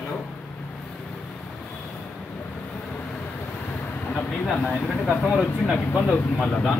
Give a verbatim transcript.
అన్న ప్లీజ్ అన్న, ఎందుకంటే కస్టమర్ వచ్చి నాకు ఇబ్బంది అవుతుంది మళ్ళీ దాని